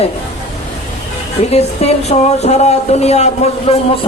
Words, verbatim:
ফিলিস্তিন সহ সারা দুনিয়ার মুসলিম